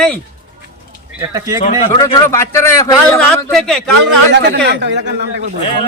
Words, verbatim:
নেই একটা কেক নেই ছোট ছোট বাচ্চারা এখন কাল রাত থেকে কাল রাত থেকে এলাকার নামটা একবার বলুন